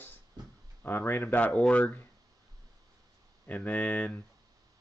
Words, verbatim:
on random dot org, and then